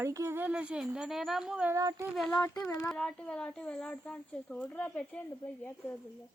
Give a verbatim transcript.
அடிக்கிறதே இல்லை சார். இந்த நேரமும் விளையாட்டு விளையாட்டு விளையாட்டு விளையாட்டு விளையாட்டு விளையாட்டு தான் சார் சொல்கிற பேச்சே இந்த பிள்ளை கேட்கறது இல்லை.